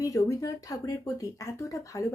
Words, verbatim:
রবীন্দ্রনাথ ঠাকুরের প্রতি এতটা ভালো